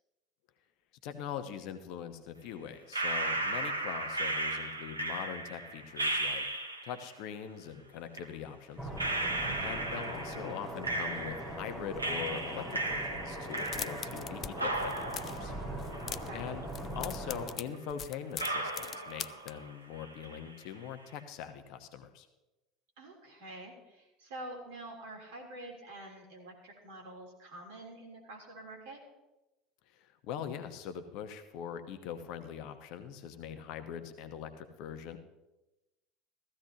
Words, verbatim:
So technology is influenced in a few ways. So many crossovers include modern tech features like touchscreens and connectivity options, and they'll also often come with hybrid or electric versions to appeal to the eco-friendly users. And also, infotainment systems make them more appealing to more tech-savvy customers. Okay. So now are hybrids and electric models common in the crossover market? Well, yes, so the push for eco-friendly options has made hybrids and electric versions